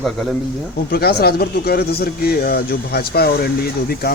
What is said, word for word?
गले मिल गया। वो प्रकाश राजभर तो कह रहे थे सर कि जो भाजपा और एनडीए जो भी काम